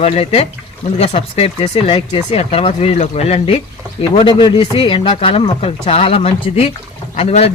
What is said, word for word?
వాళ్ళైతే ముందుగా సబ్స్క్రైబ్ చేసి లైక్ చేసి ఆ తర్వాత వీడియోలోకి వెళ్ళండి. ఈ ఓడబ్ల్యూడిసి ఎండాకాలం మొక్కలకు చాలా మంచిది. అందువల్ల